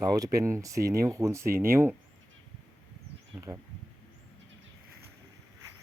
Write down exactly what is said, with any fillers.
เสาจะเป็นสี่นิ้วคูณสี่นิ้วนะครับ